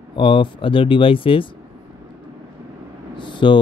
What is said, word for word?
of other devices. So